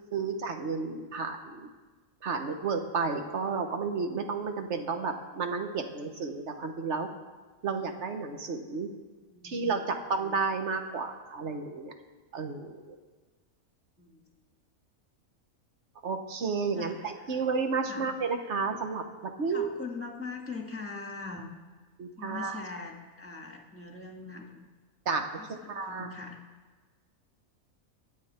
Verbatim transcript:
ซื้อจ่ายเงินผ่านผ่านเน็ตเวิร์กไปก็เราก็ไม่มีไม่ต้องไม่จำเป็นต้องแบบมานั่งเก็บหนังสือแต่ความจริงแล้วเราอยากได้หนังสือที่เราจับต้องได้มากกว่าอะไรอย่างเงี้ยเออโอเคอย่างนั้น thank you very much มากเลยนะคะสำหรับวันนี้ขอบคุณมากมากเลยค่ะมาแชร์เนื้อเรื่องหนังจากโอเคค่ะ